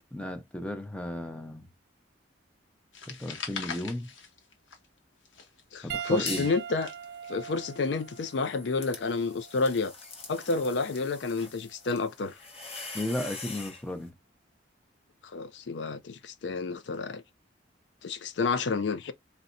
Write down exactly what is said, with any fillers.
نعتبرها ستة وعشرين مليون. فرصة ان انت فرصة ان انت تسمع واحد بيقول لك انا من استراليا اكتر، ولا واحد يقول لك انا من تاجيكستان اكتر؟ لا اكيد من استراليا. خلاص يبقى تاجيكستان نختار اقل. تاجيكستان عشرة مليون حق.